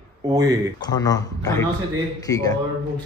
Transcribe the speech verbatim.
ओए खाना खाना से दे ठीक है। और